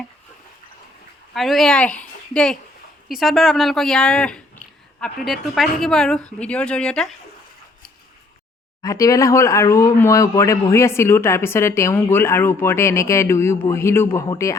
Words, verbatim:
আৰু এয়াই দেই, পিছত বাৰু আপোনালোকক ইয়াৰ আপ টু ডেটটো পাই থাকিব আৰু ভিডিঅ'ৰ জৰিয়তে। ভাটিবেলা হ'ল আৰু মই ওপৰতে বহি আছিলোঁ, তাৰপিছতে তেওঁ গ'ল আৰু ওপৰতে এনেকৈ দুয়ো বহিলোঁ। বহোঁতে